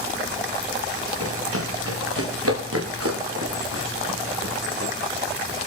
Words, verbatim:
(no speech)